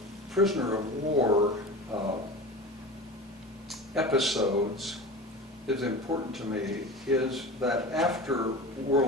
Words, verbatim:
prisoner of war uh, episodes is important to me is that after World